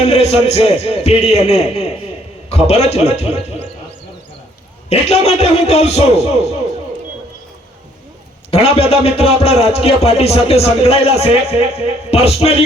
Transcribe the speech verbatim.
Generation છે પીઢી એને ખબર જ નથી. એટલા માટે હું કહું છું ઘણા બધા મિત્રો આપણા રાજકીય પાર્ટી સાથે સંકળાયેલા છે, પર્સનલી